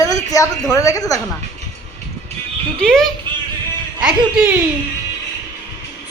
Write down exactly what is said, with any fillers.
চেয়ারটা ধরে রেখেছে দেখো না। টুটি, এক টুটি।